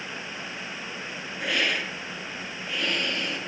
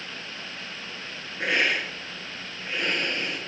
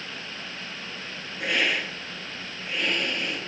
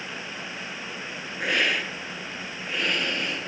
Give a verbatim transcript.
(no speech)